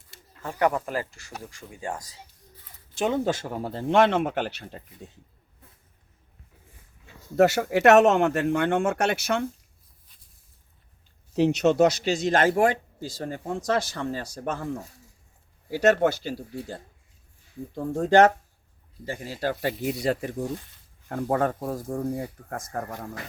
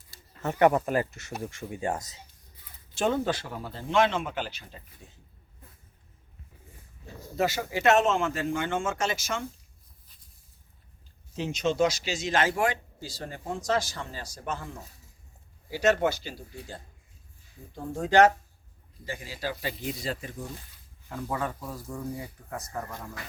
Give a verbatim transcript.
হালকা পাতলা একটু সুযোগ সুবিধা আছে। চলুন দর্শক আমাদের নয় নম্বর কালেকশনটা একটু দেখি। দর্শক এটা হলো আমাদের নয় নম্বর কালেকশন। তিনশো দশ কেজি লাইভ ওয়েট, পিছনে পঞ্চাশ, সামনে আছে বাহান্ন। এটার বয়স কিন্তু দুই দাঁত, নতুন দুই দাঁত। দেখেন এটা একটা গির জাতের গরু, কারণ বর্ডার ক্রস গরু নিয়ে একটু কাজ কারবার আমরা